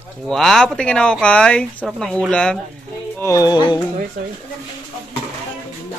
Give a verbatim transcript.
Wow, patingin ako kay. Sarap ng ulam. Oh. Sorry, sorry.